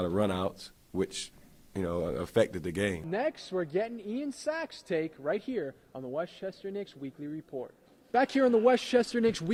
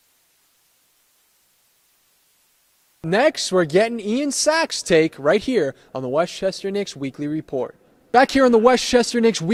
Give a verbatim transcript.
of runouts, which, you know, affected the game. Next, we're getting Ian Sack's take right here on the Westchester Knicks Weekly Report. Back here on the Westchester Knicks Weekly